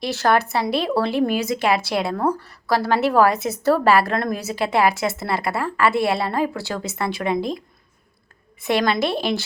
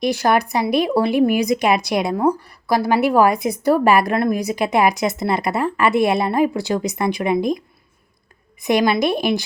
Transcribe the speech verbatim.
ఈ షార్ట్స్ అండి only music add చేయడము. కొంతమంది వాయిస్ ఇస్తూ బ్యాక్గ్రౌండ్ మ్యూజిక్ అయితే యాడ్ చేస్తున్నారు కదా, అది ఎలానో ఇప్పుడు చూపిస్తాను చూడండి. సేమ్ అండి ఇన్